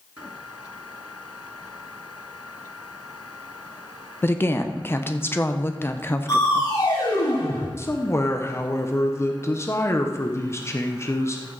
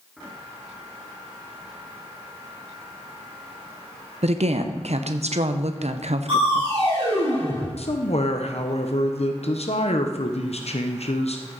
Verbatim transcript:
But again, Captain Strong looked uncomfortable. Somewhere, however, the desire for these changes